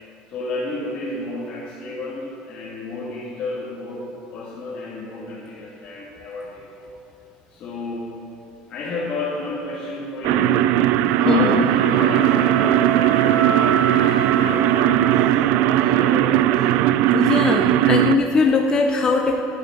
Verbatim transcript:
So learning today is more accessible and more digital, more personal, and more continuous than ever before. So I have got one question for you. How has technology changed the way we learn? Yeah, I think if you look at how tech